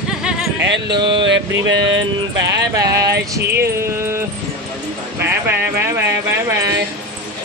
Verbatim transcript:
Hello everyone. Bye bye. See you. Bye bye. Bye bye. Bye bye.